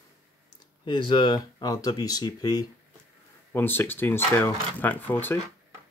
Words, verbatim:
Here's uh, our W C P one sixteenth scale Pak forty.